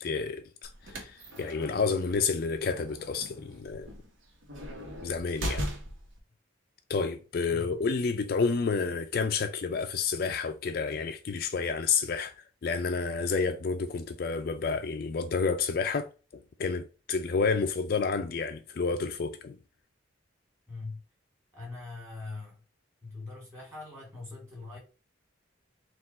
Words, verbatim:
يعني من اعظم الناس اللي كتبت اصلا زمان يعني. طيب قول لي بتعوم كام شكل بقى في السباحة وكده، يعني احكي لي شوية عن السباحة، لأن أنا زيك برضو كنت ب... ب... ب... يعني بتدرب سباحة، كانت الهواية المفضلة عندي يعني في الوقت الفاضي. مم. انا كنت بتدرب سباحه لغايه ما وصلت لغايه